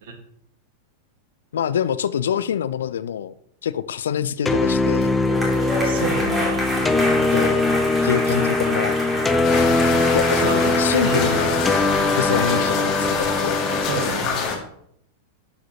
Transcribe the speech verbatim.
うん。まあでもちょっと上品なものでも結構重ね付けをして、で、現金とかも、割と瞬時にですね、決済をしてしまうんですよ。